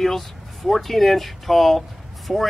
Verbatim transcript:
Wheels, fourteen inch tall, four